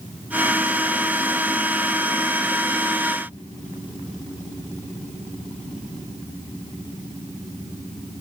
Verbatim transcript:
(no speech)